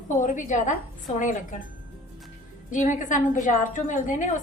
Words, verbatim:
ਹੋਰ ਵੀ ਜ਼ਿਆਦਾ ਸੋਹਣੇ ਲੱਗਣ। ਜਿਵੇਂ ਕਿ ਸਾਨੂੰ ਬਾਜ਼ਾਰ ਚੋਂ ਮਿਲਦੇ ਨੇ ਉਸ